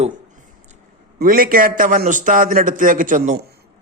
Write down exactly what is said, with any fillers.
വിളി കേട്ടവൻ ഉസ്താദിനടുത്തേക്ക് ചെന്നു.